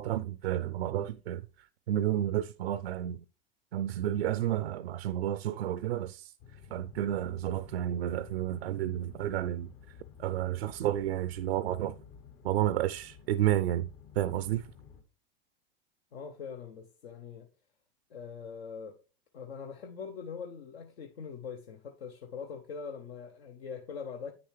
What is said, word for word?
فترة كنت ما باقدرش أكمل يومي من غير شوكولاتة يعني، كان مسبب لي أزمة عشان موضوع السكر وكده، بس بعد كده ضبطته يعني، بدأت إن أنا أقلل أرجع لل أبقى شخص طبيعي يعني، مش اللي هو موضوع الموضوع ما يبقاش إدمان يعني. فاهم قصدي؟ اه فعلا، بس يعني آه انا بحب برضه اللي هو الاكل يكون سبايسي يعني، حتى الشوكولاته وكده لما اجي اكلها بعد